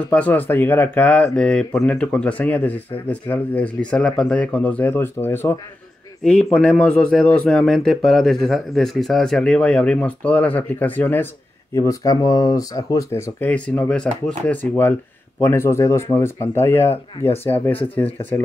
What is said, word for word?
pasos hasta llegar acá, de poner tu contraseña, deslizar, deslizar la pantalla con dos dedos y todo eso. Y ponemos dos dedos nuevamente para deslizar, deslizar hacia arriba y abrimos todas las aplicaciones y buscamos ajustes, ok. Si no ves ajustes, igual pones dos dedos, mueves pantalla, ya sea a veces tienes que hacerlo